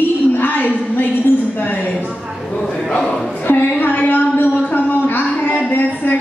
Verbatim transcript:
Eating ice make you do some things. Hey, how y'all doing? Come on, I had that section.